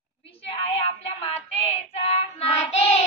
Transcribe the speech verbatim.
विषय आहे आपल्या मातेचा. माते